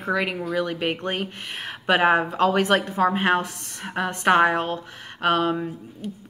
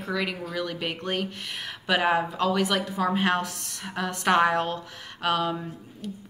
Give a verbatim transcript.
decorating really bigly, but I've always liked the farmhouse uh, style. Um,